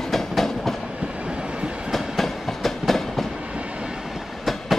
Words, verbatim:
(no speech)